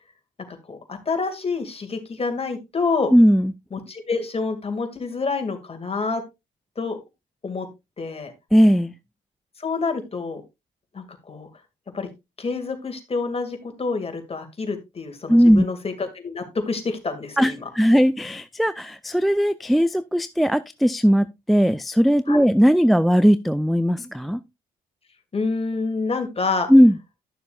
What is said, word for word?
なんかこう、新しい刺激がないと、うん。モチベーションを保ちづらいのかなと思ってええ。そうなると、なんかこう、やっぱり継続して同じことをやると飽きるっていう、その自分うん。の性格に納得してきたんですあ、よ、今。はい。じゃあ、それで継続して飽きてしまって、それではい。何が悪いと思いますか？うーん、なんかうん。